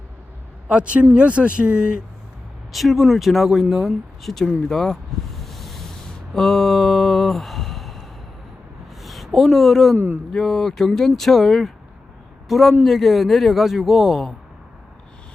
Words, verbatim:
아침 여섯 시 칠 분을 지나고 있는 시점입니다. 어, 오늘은 요 경전철 불암역에 내려 가지고